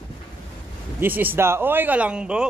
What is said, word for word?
This is the... Okay ka lang bro.